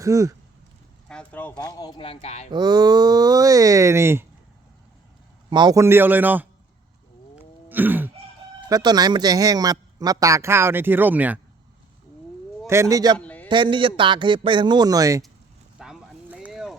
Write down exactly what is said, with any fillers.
คือคาสโตรของออกกำลังกายเอ้ยนี่เมาคนเดียวเลยเนาะแล้วตอนไหนมันจะแห้งมามาตากข้าวในที่ร่มเนี่ยแทนที่จะแทนที่จะตากขยับไปทางนู่นหน่อยสามอันเลี้ยว